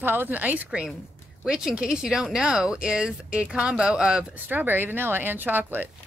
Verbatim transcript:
Neapolitan ice cream, which, in case you don't know, is a combo of strawberry, vanilla, and chocolate.